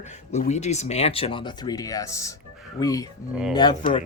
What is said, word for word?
Luigi's Mansion on the three D S. We oh, never